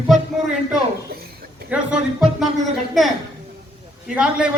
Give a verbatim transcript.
ಇಪ್ಪತ್ಮೂರು ಎಂಟು ಎರಡ್ ಸಾವಿರದ ಇಪ್ಪತ್ನಾಲ್ಕರ ಘಟನೆ ಈಗಾಗಲೇ